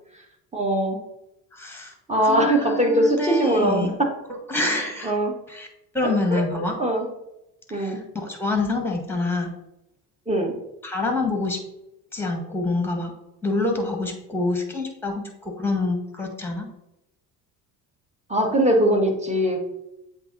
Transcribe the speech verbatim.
어. 아 갑자기 또 수치심 올라온다. 근데 어. 그러면은 봐봐. 어. 응. 너가 좋아하는 상대가 있잖아. 응. 바라만 보고 싶지 않고 뭔가 막 놀러도 가고 싶고 스킨십도 하고 싶고 그럼 그렇지 않아? 아 근데 그건 있지.